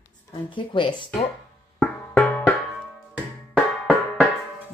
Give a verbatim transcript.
Anche questo